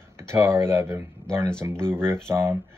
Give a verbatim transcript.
guitar that I've been learning some Lou riffs on.